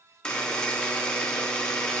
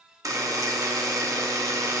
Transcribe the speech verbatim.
(no speech)